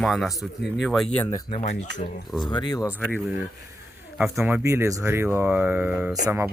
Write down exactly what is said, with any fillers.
Нема нас тут ні, ні воєнних, нема нічого. Згоріло, згоріли автомобілі, згоріло сама